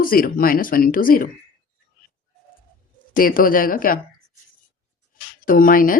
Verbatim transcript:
zero, minus one into zero, तो ये तो हो जाएगा क्या, तो माइनस